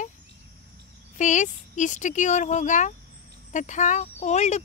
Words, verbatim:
face east की ओर होगा तथा ओल्ड